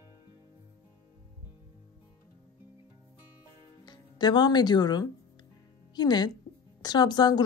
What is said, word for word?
Devam ediyorum. Yine trabzan